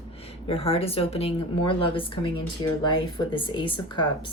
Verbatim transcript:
Your heart is opening. More love is coming into your life with this Ace of Cups.